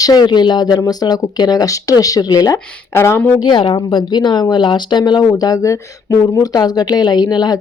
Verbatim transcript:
ಇರಲಿಲ್ಲ, ಧರ್ಮಸ್ಥಳ ಕುಕ್ಕೆನಾಗ ಅಷ್ಟು ರಶ್ ಇರಲಿಲ್ಲ. ಆರಾಮ್ ಹೋಗಿ ಆರಾಮ್ ಬಂದ್ವಿ. ನಾವು ಲಾಸ್ಟ್ ಟೈಮ್ ಎಲ್ಲ ಹೋದಾಗ ಮೂರು ಮೂರು ತಾಸುಗಟ್ಲೆ ಲೈನ್ ಎಲ್ಲ